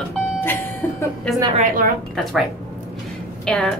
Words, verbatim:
Isn't that right, Laurel? That's right. And